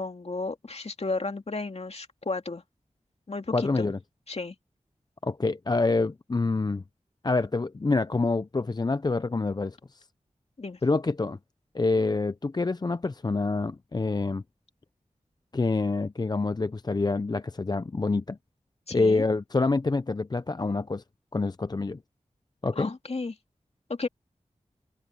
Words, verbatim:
Pongo, si estoy ahorrando por ahí unos cuatro, muy Cuatro poquito, millones. sí. Ok, a ver, mm, a ver, te voy- mira, como profesional te voy a recomendar varias cosas. Dime. Primero que todo, eh, tú que eres una persona eh, que, que, digamos, le gustaría la casa ya bonita, Sí. eh, solamente meterle plata a una cosa con esos cuatro millones. ¿Ok? Ah, ok. Ok.